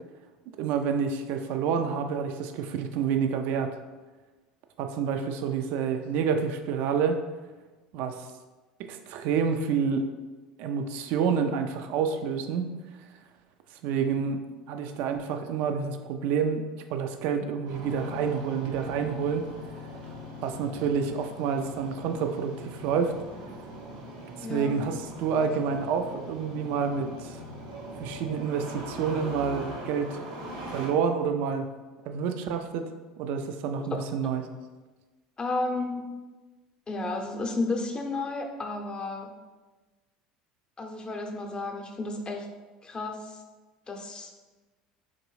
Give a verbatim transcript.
Und immer wenn ich Geld verloren habe, hatte ich das Gefühl, ich bin weniger wert. Das war zum Beispiel so diese Negativspirale, was extrem viel Emotionen einfach auslösen. Deswegen hatte ich da einfach immer dieses Problem, ich wollte das Geld irgendwie wieder reinholen, wieder reinholen, was natürlich oftmals dann kontraproduktiv läuft. Deswegen ja. Hast du allgemein auch irgendwie mal mit verschiedenen Investitionen mal Geld verloren oder mal erwirtschaftet, oder ist es dann noch ein bisschen neu? Ähm, ja, es ist ein bisschen neu, aber also ich wollte erst mal sagen, ich finde das echt krass, dass